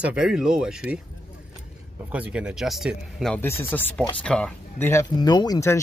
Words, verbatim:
are very low actually. Of course, you can adjust it. Now, this is a sports car. They have no intention